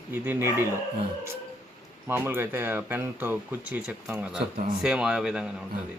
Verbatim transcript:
ఇది నీడిలో మామూలుగా అయితే పెన్తో కుచ్చి చెప్తాం కదా, సేమ్ ఆ విధంగానే ఉంటుంది.